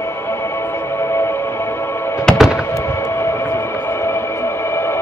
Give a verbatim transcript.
(no speech)